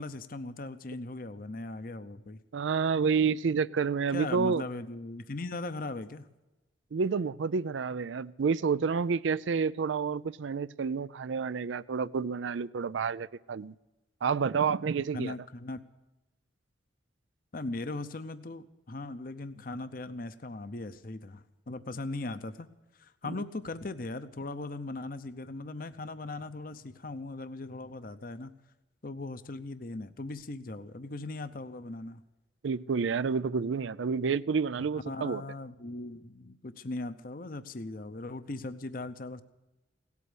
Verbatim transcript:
System होता है वो चेंज हो गया होगा, नया आ गया होगा कोई। हाँ वही, इसी चक्कर में क्या अभी है, तो। मतलब है तो इतनी ज्यादा खराब है क्या? अभी तो बहुत ही खराब है यार, वही सोच रहा हूँ कि कैसे थोड़ा और कुछ मैनेज कर लूँ, खाने वाने का थोड़ा खुद बना लूँ, थोड़ा बाहर जाके खा लूँ। आप बताओ, आपने कैसे किया खाना था? खाना ना मेरे हॉस्टल में तो, हाँ लेकिन खाना तो यार मैस का वहाँ भी ऐसा ही था, मतलब पसंद नहीं आता था। हम लोग तो करते थे यार, थोड़ा बहुत हम बनाना सीखे थे, मतलब मैं खाना बनाना थोड़ा सीखा हूँ, अगर मुझे थोड़ा बहुत आता है ना तो वो हॉस्टल की देन है, तो भी सीख जाओगे, अभी कुछ नहीं आता होगा बनाना। बिल्कुल यार, अभी तो कुछ भी नहीं आता, अभी भेलपूरी बना लूँ बस, उतना बहुत है। हाँ, अभी कुछ नहीं आता होगा, सब सीख जाओगे, रोटी सब्जी दाल चावल